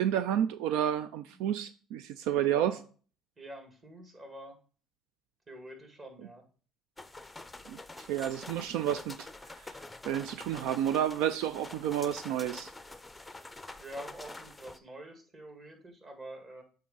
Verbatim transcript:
in der Hand oder am Fuß? Wie sieht's da bei dir aus? Eher am Fuß, aber theoretisch schon, ja. Ja, das muss schon was mit Bällen zu tun haben, oder? Aber wärst du auch offen für mal was Neues? Wäre auch was Neues theoretisch, aber äh,